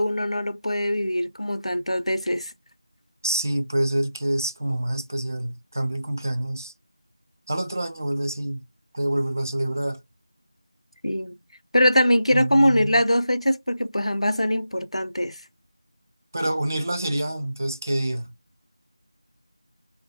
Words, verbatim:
uno no lo puede vivir como tantas veces. Sí, puede ser que es como más especial. Cambia el cumpleaños. Al otro año vuelves y te vuelves a celebrar. Sí, pero también quiero como unir Mm, las dos fechas porque pues ambas son importantes. Pero unirla sería, entonces, ¿qué día?